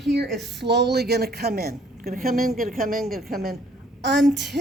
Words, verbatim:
here is slowly going to come in. Going to come in, going to come in, going to come in until